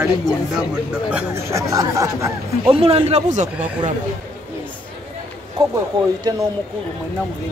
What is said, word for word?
ali munda munda omulanda buza kubakulaba kogwe koyite n'omukulu mwenna mu